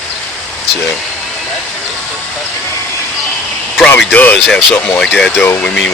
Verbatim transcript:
So probably does have something like that, though. I mean,